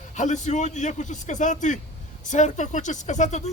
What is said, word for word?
Але сьогодні я хочу сказати, церква хоче сказати